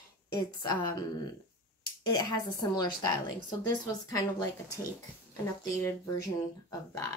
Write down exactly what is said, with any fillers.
it's, um, it has a similar styling. So this was kind of like a take, an updated version of that.